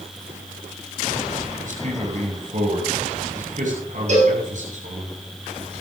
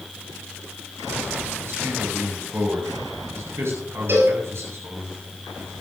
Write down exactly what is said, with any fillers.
Keep moving forward. Just on the Genesis forward.